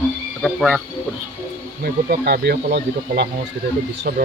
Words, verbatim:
এটা প্ৰয়াস কৰিছোঁ। মই গোটৰ কাৰ্বিসকলৰ যিটো কলা সংস্কৃতি সেইটো বিশ্ব